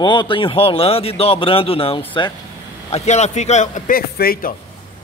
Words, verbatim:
Ponta enrolando e dobrando não, certo? Aqui ela fica perfeita, ó.